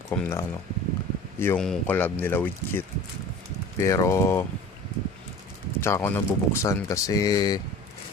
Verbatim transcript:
Capcom na ano, yung collab nila with Kit. Pero tsaka ako nabubuksan kasi